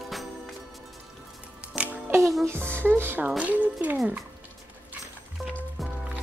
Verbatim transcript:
哎，你吃小一点。